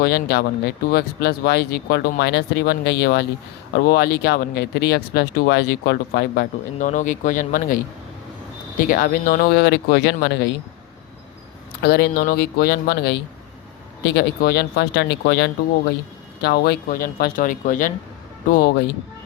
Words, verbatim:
Equation क्या बन गई, to x plus Y is equal to minus three बन गई ये वाली, और वो वाली क्या बन गई, three x plus two Y is equal to five by two. इन दोनों की इक्वेशन बन गई। ठीक है, अब इन दोनों की अगर इक्वेशन बन गई, अगर इन दोनों की इक्वेशन बन गई, ठीक है, equation first and equation two हो गई। क्या हो गई, इक्वेशन फर्स्ट और इक्वेशन टू हो गई।